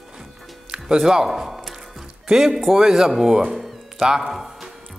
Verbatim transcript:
Pessoal, que coisa boa, tá?